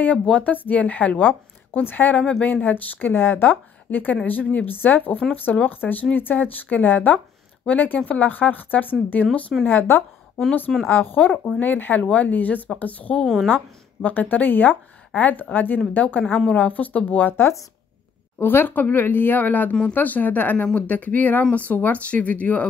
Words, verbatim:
هي بواطات ديال الحلوى. كنت حيره ما بين هذا الشكل هذا اللي كان عجبني بزاف وفي نفس الوقت عجبني حتى هذا الشكل هذا، ولكن في الاخر اخترت ندي نص من هذا ونص من اخر. وهنا الحلوى اللي جات باقي سخونه باقي طريه، عاد غادي نبداو كنعمروها في وسط بواطات. وغير قبلوا عليا وعلى هذا المونتاج هذا انا مده كبيره ما صورتش فيديو